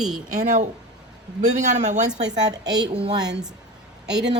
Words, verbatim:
And now moving on to my ones place, I have eight ones, eight in the